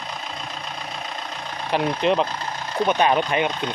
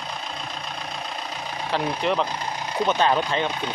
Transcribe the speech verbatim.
คันเจอแบบคู่ปตารถไถครับขึ้น